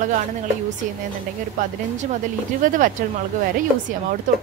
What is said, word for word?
മുളകാണ് നിങ്ങൾ യൂസ് ചെയ്യുന്നതെന്നുണ്ടെങ്കിൽ ഒരു പതിനഞ്ച് മുതൽ ഇരുപത് വറ്റൽ മുളക് വരെ യൂസ് ചെയ്യാം. അവിടുത്തെ